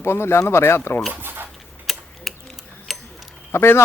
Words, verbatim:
കുഴപ്പമൊന്നുമില്ല എന്ന് പറയാം, അത്രേ ഉള്ളൂ. അപ്പോൾ